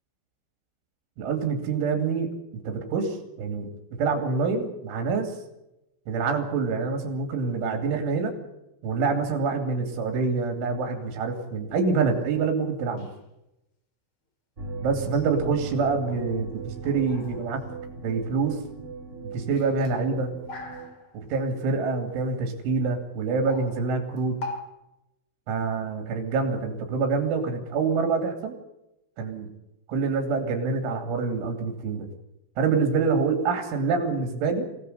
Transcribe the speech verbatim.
الالتيميت تيم ده يا ابني انت بتخش يعني بتلعب اونلاين مع ناس من العالم كله. يعني انا مثلا ممكن نبقى قاعدين احنا هنا ونلاعب مثلا واحد من السعوديه، نلاعب واحد مش عارف من اي بلد، اي بلد ممكن تلعبه. بس فانت بتخش بقى ب- بتشتري، بيبقى معاك زي فلوس بتشتري بقى بيها لعيبه، وبتعمل فرقه وبتعمل تشكيله، واللعيبه بقى بينزل لها كروت. فكانت جامده، كانت تجربه جامده، وكانت اول مره بقى تحصل. كان كل الناس بقى اتجننت على حوار الالتيميت تيم ده. فانا بالنسبه لي لو هقول احسن لعبه بالنسبه لي